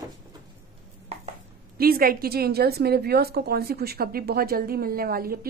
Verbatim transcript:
Please guide कीजिए angels, मेरे viewers को कौन सी खुशखबरी बहुत जल्दी मिलने वाली है।